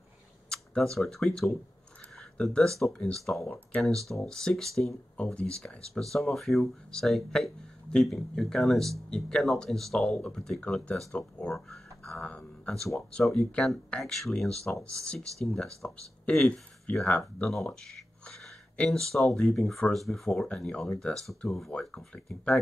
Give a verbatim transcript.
That's our tweak tool. The desktop installer can install sixteen of these guys, but some of you say, hey, Deeping, you, can ins you cannot install a particular desktop or um, and so on. So you can actually install sixteen desktops if you have the knowledge. Install Deeping first before any other desktop to avoid conflicting packages.